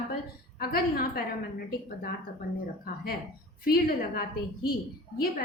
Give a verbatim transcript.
अगर यहाँ पैरामैग्नेटिक पदार्थ अपन ने रखा है, फील्ड लगाते ही ये